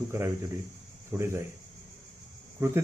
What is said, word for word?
करावे तेवढे थोडेच आहे. कृती